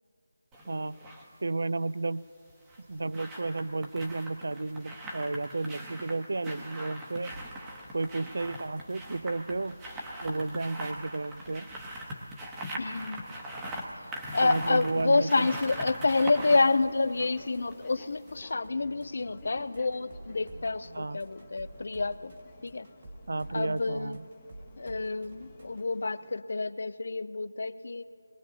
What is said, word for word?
हाँ, फिर वो है ना मतलब सब लोग को ऐसा बोलते हैं कि हम लोग शादी मतलब अ, या तो लड़की की तरफ से या लड़की की तरफ से कोई पूछता है कि कहाँ से की तरफ से हो, तो बोलते हैं हम साइड की तरफ से। अ, तो अ, मतलब वो है वो ना। साइंस पहले तो यार मतलब यही सीन होता है उसमें, उस शादी में भी जो सीन होता है वो देखता है उसको, हाँ क्या बोलते हैं, प्रिया को। ठीक है। हाँ, प्रिया अब को हाँ। अ, वो बात करते रहते हैं, फिर ये बोलता है कि